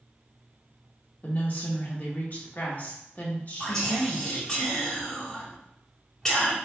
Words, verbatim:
But no sooner had they reached the grass than she again. What did he do? Don't